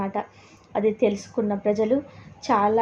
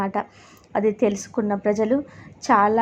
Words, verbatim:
మాట. అది తెలుసుకున్న ప్రజలు చాలా